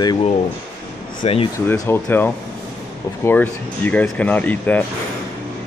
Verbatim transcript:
They will send you to this hotel. Of course, you guys cannot eat that.